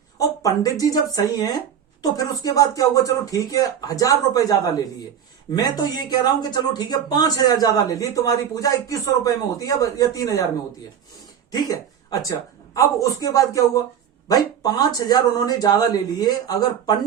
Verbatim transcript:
और पंडित जी जब सही हैं तो फिर उसके बाद क्या हुआ, चलो ठीक है हजार रुपए ज्यादा ले लिए। मैं तो ये कह रहा हूं कि चलो ठीक है पांच हजार ज्यादा ले लिए, तुम्हारी पूजा इक्कीस सौ रुपए में होती है या तीन हजार में होती है, ठीक है। अच्छा, अब उसके बाद क्या हुआ भाई, पांच हजार उन्होंने ज्यादा ले लिए, अगर पंडित